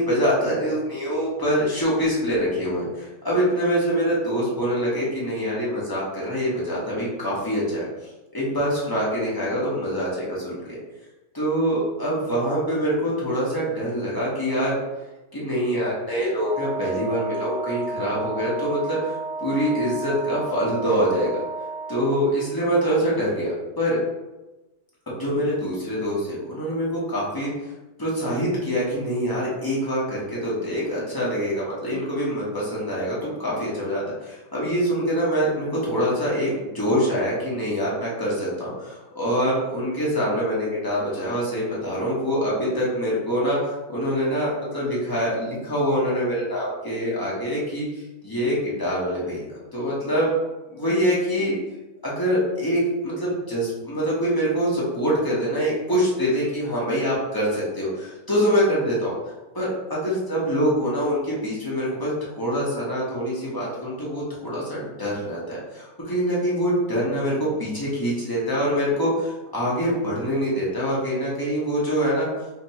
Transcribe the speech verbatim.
बजाता नहीं नहीं हूँ पर शोपीस के लिए रखे हुए हैं। अब इतने में से मेरे दोस्त बोलने लगे कि नहीं यार ये मज़ाक कर रहा है, ये बजाता भी काफ़ी अच्छा है। एक बार सुना के दिखाएगा तो मज़ा आ जाएगा सुन के। तो अब वहाँ पे मेरे को थोड़ा-सा डर लगा कि यार कि नहीं यार नए लोग हैं, पहली बार मिला हूँ, कहीं खराब हो गया तो मतलब पूरी इज़्ज़त का फ़ालूदा हो जाएगा। तो इसलिए मैं थोड़ा-सा डर गया। पर अब जो मेरे दूसरे दोस्त हैं, उन्होंने मेरे को काफ़ी प्रोत्साहित किया कि नहीं यार एक बार करके तो देख, अच्छा लगेगा मतलब इनको भी म पसंद आएगा, तू काफ़ी अच्छा बजाता है। अब ये सुन के ना मैं मेरे को थोड़ा-सा एक जोश आया कि नहीं यार मैं कर सकता हूँ। और उनके सामने मैंने गिटार बजाया और सही बता रहा हूँ वो अभी तक मेरे को ना उन्होंने ना मतलब लिखा लिखा हुआ उन्होंने मेरे नाम के आगे कि ये गिटार वाले भैया। तो मतलब वही है कि अगर एक मतलब जस मतलब कोई मेरे को सपोर्ट कर दे ना, एक पुश दे दे कि हाँ भाई आप कर सकते हो, तो तो मैं कर देता हूँ। पर अगर सब लोग हो ना उनके बीच में मेरे को बस थोड़ा-सा ना थोड़ी-सी बात कहूँ तो वो थोड़ा-सा डर रहता है। और कहीं न कहीं वो डर ना मेरे को पीछे खींच लेता है और मेरे को आगे बढ़ने नहीं देता है और कहीं न कहीं वो जो है ना